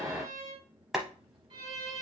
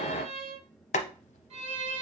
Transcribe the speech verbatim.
(no speech)